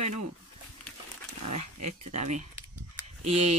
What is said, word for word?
Bueno, a ver, este también. Y